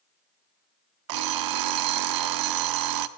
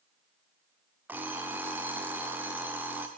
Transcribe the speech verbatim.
(no speech)